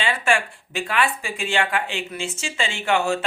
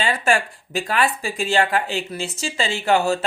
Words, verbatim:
तक विकास प्रक्रिया का एक निश्चित तरीका होता